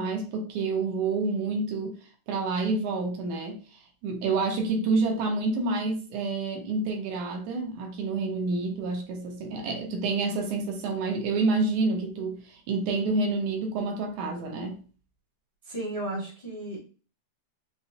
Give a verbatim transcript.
mais porque eu vou muito pra lá e volto, né. Hum, eu acho que tu já tá muito mais, eh, integrada aqui no Reino Unido, acho que essa sen eh eh, tu tem essa sensação mai eu imagino que tu entenda o Reino Unido como a tua casa, né? Sim, eu acho que